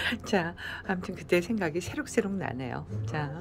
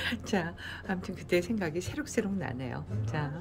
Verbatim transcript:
자, 아무튼 그때 생각이 새록새록 나네요. 자.